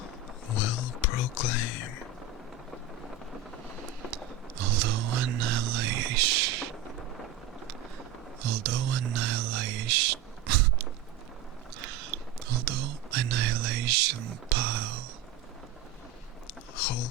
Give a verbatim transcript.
will proclaim, although annihilation, although annihilation, although annihilation pile, whole